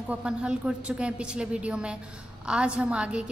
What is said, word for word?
को अपन हल कर चुके हैं पिछले वीडियो में। आज हम आगे के